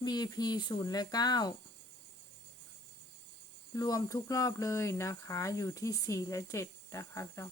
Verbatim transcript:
บี พี ศูนย์และเก้ารวมทุกรอบเลยนะคะอยู่ที่สี่และเจ็ดนะคะพี่น้อง